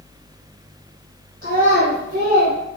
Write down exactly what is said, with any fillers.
Come on, Finn.